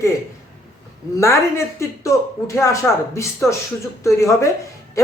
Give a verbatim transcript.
নারী নেতৃত্ব উঠে আসার বিস্তর সুযোগ তৈরি হবে।